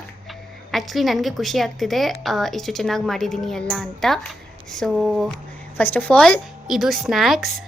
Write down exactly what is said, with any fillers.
Actually ನನಗೆ ಖುಷಿ ಆಗ್ತಿದೆ ಇಷ್ಟು ಚೆನ್ನಾಗಿ ಮಾಡಿದ್ದೀನಿ ಎಲ್ಲ ಅಂತ. ಸೊ ಫಸ್ಟ್ ಆಫ್ ಆಲ್ ಇದು ಸ್ನ್ಯಾಕ್ಸ್,